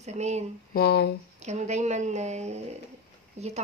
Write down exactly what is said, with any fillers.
زمان واو كانوا دايما يتعبوا